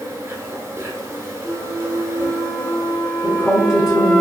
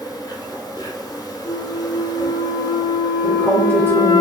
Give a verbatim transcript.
It kommt